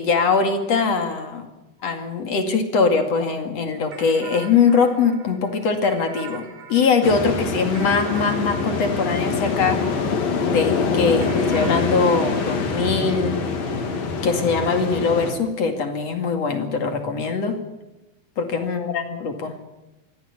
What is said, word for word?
Ya ahorita han hecho historia pues en, en lo que es un rock un, un poquito alternativo. Y hay otro que sí es más, más, más contemporáneo hacia acá, de que estoy hablando dos mil, que se llama Vinilo Versus, que también es muy bueno, te lo recomiendo, porque es un gran grupo.